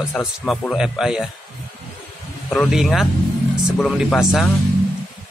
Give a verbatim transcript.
seratus lima puluh F I ya. Perlu diingat sebelum dipasang